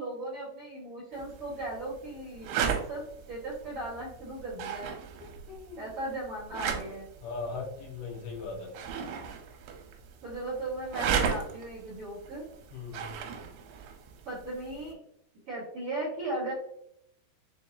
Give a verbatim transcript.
लोगों ने अपने इमोशंस को कह लो कि सिर्फ स्टेटस पे डालना शुरू कर दिया है, ऐसा जमाना आ गया है। हाँ हर चीज में सही बात है। तो चलो तो मैं मैं बताती हूँ एक जोक। पत्नी कहती है कि अगर